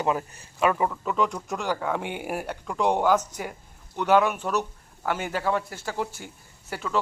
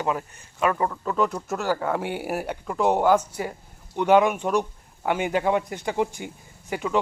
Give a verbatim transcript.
পারে, কারণ টোটো টোটো ছোটো ছোটো জায়গা। আমি একটা টোটো আসছে, উদাহরণস্বরূপ আমি দেখাবার চেষ্টা করছি। সে টোটো